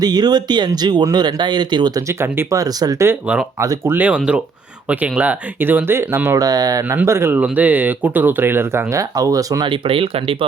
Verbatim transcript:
இது இருபத்தி அஞ்சு ஒன்று ரெண்டாயிரத்தி இருபத்தஞ்சு கண்டிப்பாக ரிசல்ட்டு வரும், அதுக்குள்ளே வந்துடும். ஓகேங்களா? இது வந்து நம்மளோட நண்பர்கள் வந்து கூட்டுறவுத்துறையில் இருக்காங்க, அவங்க சொன்ன அடிப்படையில் கண்டிப்பாக